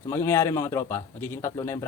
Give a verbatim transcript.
So mangyayari mga tropa, magiging tatlo na yung